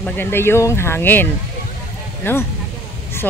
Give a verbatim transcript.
Maganda yung hangin, no? So